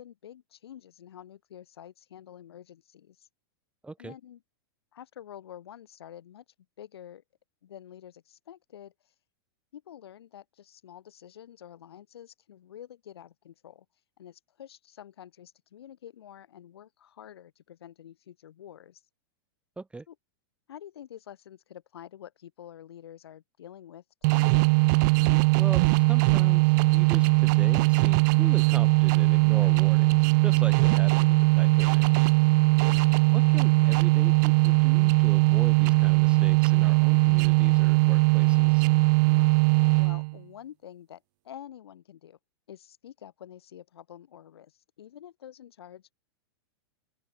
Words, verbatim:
been big changes in how nuclear sites handle emergencies. And Okay. then after World War One started, much bigger than leaders expected, people learned that just small decisions or alliances can really get out of control. And this pushed some countries to communicate more and work harder to prevent any future wars. Okay. So, how do you think these lessons could apply to what people or leaders are dealing with today? Well, sometimes leaders today seem truly confident and ignore warnings, just like what happened with the Titanic. What can everyday people do to avoid these kind of mistakes in our own communities or workplaces? Well, one thing that anyone can do is speak up when they see a problem or a risk, even if those in charge